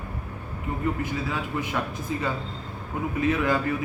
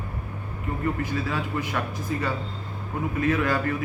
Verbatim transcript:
ਕਿਉਂਕਿ ਉਹ ਪਿਛਲੇ ਦਿਨਾਂ 'ਚ ਕੋਈ ਸ਼ੱਕ 'ਚ ਸੀਗਾ, ਉਹਨੂੰ ਕਲੀਅਰ ਹੋਇਆ ਵੀ